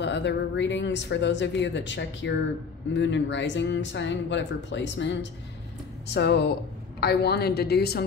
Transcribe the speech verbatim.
Other readings, for those of you that check your moon and rising sign, whatever placement. So I wanted to do something